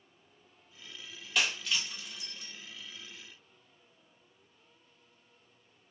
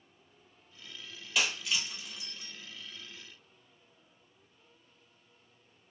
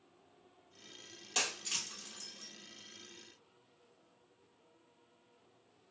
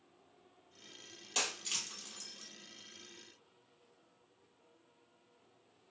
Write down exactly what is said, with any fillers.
(no speech)